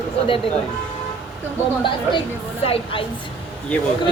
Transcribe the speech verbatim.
So there they go. Bombastic side eyes. ये बोल